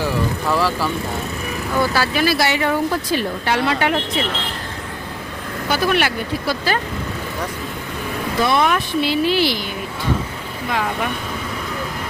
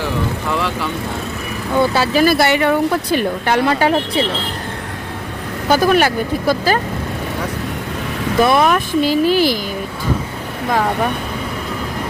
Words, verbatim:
হাওয়া কম था ও তার জন্য গাড়িটা ওরকম করছিল টালমাটাল হচ্ছিল কতক্ষণ লাগবে ঠিক করতে দশ মিনিট বাবা